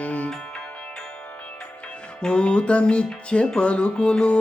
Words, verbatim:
ఊతమిచ్చే పలుకులు